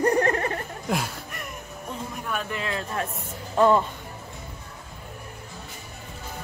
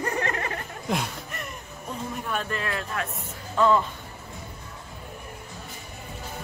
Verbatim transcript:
Oh my god, there, that's, oh.